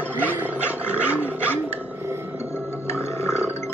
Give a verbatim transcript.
(no speech)